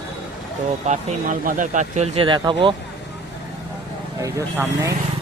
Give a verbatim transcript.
তো পাশেই মাল বাঁধার কাজ চলছে, দেখাবো। এই যে সামনে